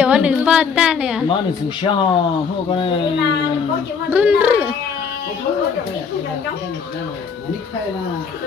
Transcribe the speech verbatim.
Ủa nữ ba ta này à? Má nữ sừng xa không có này. Run run.